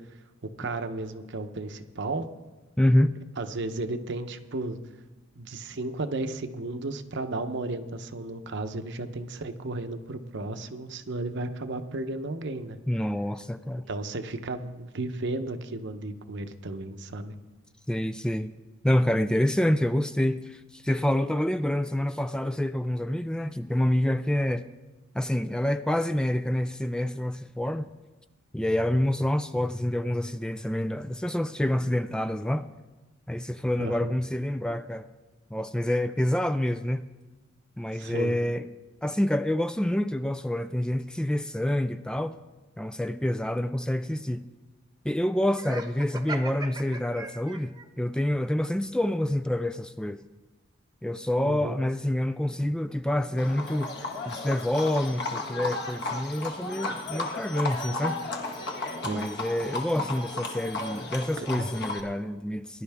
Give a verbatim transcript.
o cara mesmo que é o principal, uhum. às vezes ele tem, tipo, de cinco a dez segundos para dar uma orientação num caso, ele já tem que sair correndo pro próximo, senão ele vai acabar perdendo alguém, né? Nossa, cara. Então você fica vivendo aquilo ali com ele também, sabe? Sei, sei. Não, cara, interessante, eu gostei. Você falou, eu tava lembrando, semana passada eu saí com alguns amigos, né? Que tem uma amiga que é, assim, ela é quase médica, né? Esse semestre ela se forma. E aí ela me mostrou umas fotos, assim, de alguns acidentes também, da- das pessoas que chegam acidentadas lá. Aí você falando agora, eu Aham. comecei a lembrar, cara. Nossa, mas é pesado mesmo, né? Mas Sim. é. Assim, cara, eu gosto muito, eu gosto de falar, né? Tem gente que se vê sangue e tal. É uma série pesada, não consegue assistir. E- Eu gosto, cara, de ver, sabia? Embora eu não seja da área de saúde, eu tenho, eu tenho bastante estômago, assim, pra ver essas coisas. Eu só. Uhum. Mas, assim, eu não consigo, tipo, ah, se tiver muito. Se tiver vômito, se tiver coisa assim, eu já tô meio, meio cagão, assim, sabe? Mas Sim. é, eu gosto, assim, dessa série, de- dessas coisas, assim, na verdade, né? De medicina.